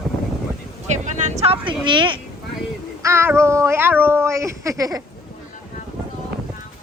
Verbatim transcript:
เข็มมันนั้นชอบสิ่งนี้อร่อยอร่อย